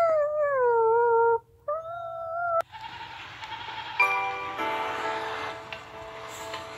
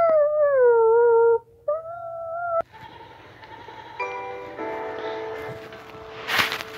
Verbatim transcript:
(no speech)